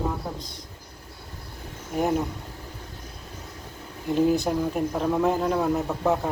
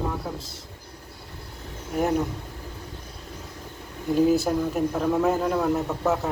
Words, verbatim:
mga kabs. Ayan o. Nilinisan natin para mamaya na naman may bakbakan.